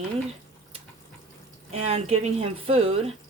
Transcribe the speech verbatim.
and giving him food.